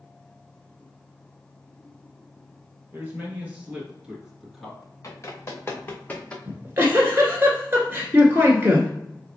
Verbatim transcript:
There's many a slip twixt the cup. You're quite good.